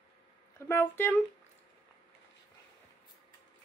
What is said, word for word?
Come out him.